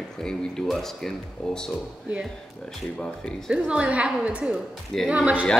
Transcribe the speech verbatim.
Clean, we do our skin also. Yeah. We gotta shave our face. This is only half of it too. Yeah, you know how much yeah,